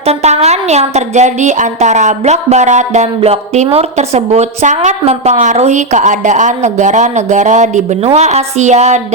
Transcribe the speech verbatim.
Pertentangan yang terjadi antara blok barat dan blok timur tersebut sangat mempengaruhi keadaan negara-negara di benua Asia